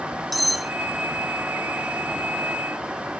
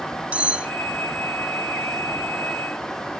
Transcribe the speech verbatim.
(no speech)